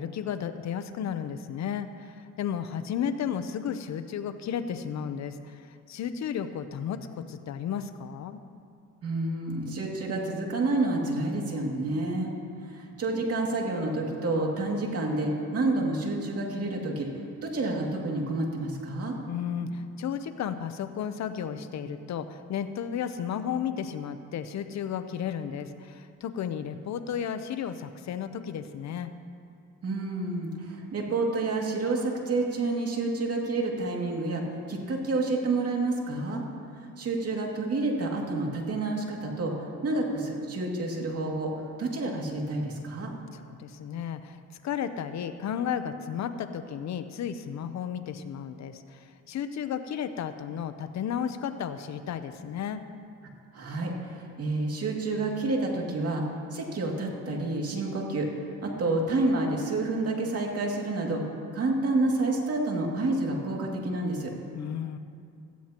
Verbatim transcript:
やる気が出やすくなるんですね。でも始めてもすぐ集中が切れてしまうんです。集中力を保つコツってありますか？うーん、集中が続かないのは辛いですよね。長時間作業の時と短時間で何度も集中が切れる時、どちらが特に困ってますか？うん、長時間パソコン作業をしているとネットやスマホを見てしまって集中が切れるんです。特にレポートや資料作成の時ですね。うーん、レポートや資料作成中に集中が切れるタイミングやきっかけを教えてもらえますか？集中が途切れた後の立て直し方と長く集中する方法、どちらが知りたいですか？そうですね。疲れたり考えが詰まった時についスマホを見てしまうんです。集中が切れた後の立て直し方を知りたいですね。はい、えー集中が切れた時は席を立ったり深呼吸、あとタイマーで数分だけ再開するなど簡単な再スタートの合図が効果的なんです。うん。